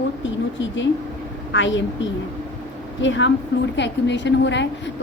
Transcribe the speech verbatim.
वो तीनों चीज़ें आई एम पी हैं कि हम फ्लूइड का एक्यूमुलेशन हो रहा है तो